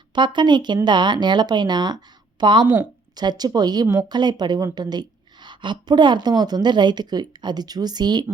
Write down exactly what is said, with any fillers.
పక్కనే కింద నేలపైన పాము చచ్చిపోయి ముక్కలై పడి ఉంటుంది. అప్పుడు అర్థమవుతుంది రైతుకి. అది చూసి